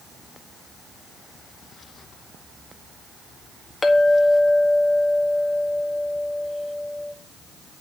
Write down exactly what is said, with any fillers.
(no speech)